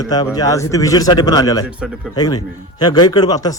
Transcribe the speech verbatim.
म्हणजे आज इथे व्हिजिटसाठी पण आलेला आहे की नाही. ह्या गाईकडे आता